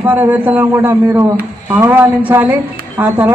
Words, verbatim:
వ్యాపారవేత్తలను కూడా మీరు ఆహ్వానించాలి. ఆ తర్వాత